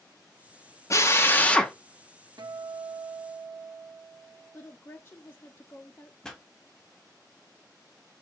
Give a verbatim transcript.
Little Gretchen has had to go without